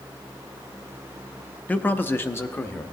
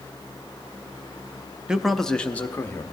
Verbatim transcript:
Two propositions are coherent.